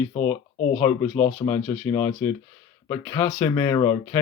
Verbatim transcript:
thought all hope was lost for Manchester United. But Casemiro came